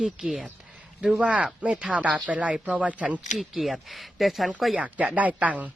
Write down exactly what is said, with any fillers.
ขี้เกียจหรือว่าไม่ทำตาไปไรเพราะว่าฉันขี้เกียจแต่ฉันก็อยากจะได้ตังค์